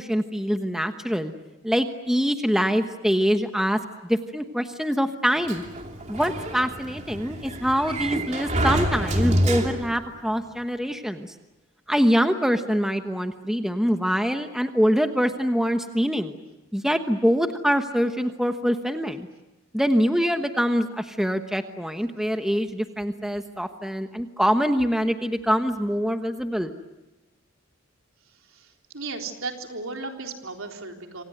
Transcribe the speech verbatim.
feels natural. Like each life stage asks different questions of time. What's fascinating is how these lists sometimes overlap across generations. A young person might want freedom while an older person wants meaning, yet both are searching for fulfillment. The new year becomes a shared checkpoint where age differences soften and common humanity becomes more visible. Yes, that's overlap is powerful because